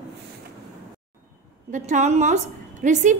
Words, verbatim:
The town mouse received